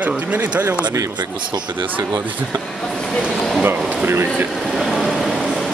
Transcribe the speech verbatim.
Ti meni dalje ozbiljno. A nije preko sto pedeset godina. Da, od prilike.